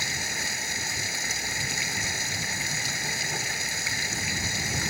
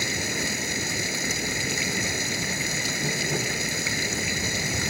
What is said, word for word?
(no speech)